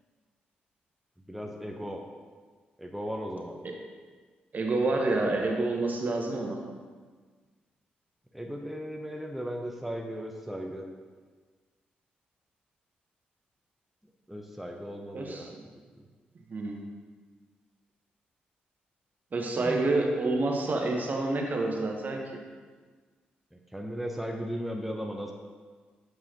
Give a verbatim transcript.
Biraz ego. Ego var o zaman. E- Ego var ya, ego olması lazım ama. Ego demeyelim de bence saygı, öz saygı. Öz saygı olmalı ya. Öz, hmm. Öz saygı olmazsa insana ne kalır zaten ki? Kendine saygı duymayan bir adama nasıl